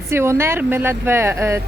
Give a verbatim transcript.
Пенсіонер, ми ледве